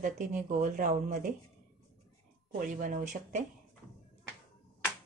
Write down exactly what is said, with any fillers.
पद्धतीने गोल राऊंडमध्ये पोळी बनवू शकते।